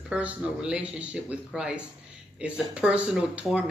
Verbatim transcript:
Personal relationship with Christ is a personal torment.